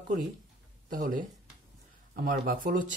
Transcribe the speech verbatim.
করি তাহলে আমার ভাগফল হচ্ছে